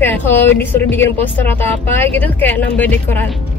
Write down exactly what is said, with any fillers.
Kayak kalau disuruh bikin poster atau apa gitu kayak nambah dekorat